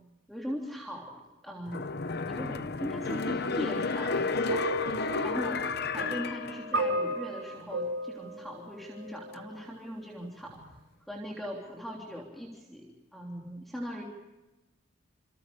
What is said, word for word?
有一种草，呃，有一种应该算是叶子吧，然后反正它就是在五月的时候，这种草会生长，然后他们用这种草和那个葡萄酒一起，嗯，相当于